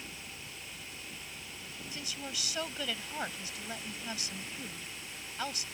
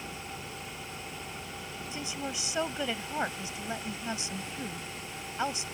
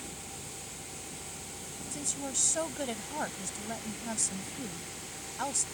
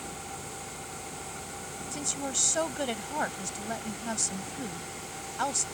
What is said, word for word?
Since you are so good at heart as to let me have some food, I'll